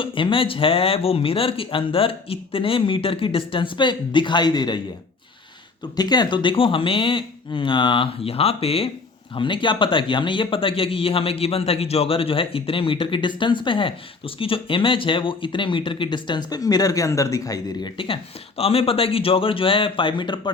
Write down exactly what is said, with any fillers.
Image है वो mirror के अंदर इतने मीटर की डिस्टेंस पे दिखाई दे रही है। तो ठीक है, तो देखो हमें यहाँ पे हमने क्या पता किया, हमने ये पता किया कि ये हमें गिवन था कि जॉगर जो है इतने मीटर की डिस्टेंस पे है, तो उसकी जो इमेज है वो इतने मीटर की डिस्टेंस पे मिरर के अंदर दिखाई दे रही है। ठीक है, तो हमें पता है कि जॉगर जो है फाइव मीटर पर